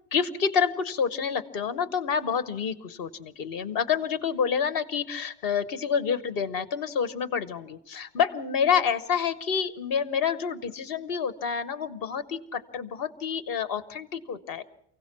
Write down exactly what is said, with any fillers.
Gift की तरफ कुछ सोचने लगते हो ना, तो मैं बहुत वीक हूँ सोचने के लिए। अगर मुझे कोई बोलेगा ना कि अ, किसी को गिफ्ट देना है, तो मैं सोच में पड़ जाऊंगी। बट मेरा ऐसा है कि मे, मेरा जो डिसीजन भी होता है ना, वो बहुत ही कट्टर, बहुत ही ऑथेंटिक होता है।